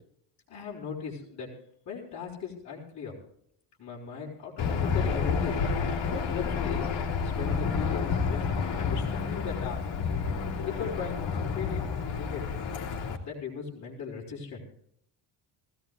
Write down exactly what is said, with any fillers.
I have noticed that when a task is unclear, my mind automatically races. What helps me is slowing the details, just understanding the task without trying to complete it immediately. That removes mental resistance.